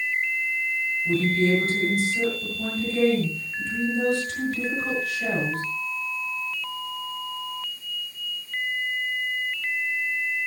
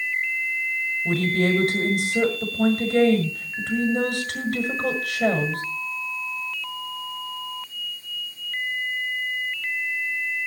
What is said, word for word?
Would he be able to insert the point again between those two difficult shells?